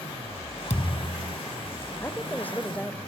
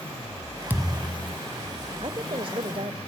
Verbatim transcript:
I think it was really bad.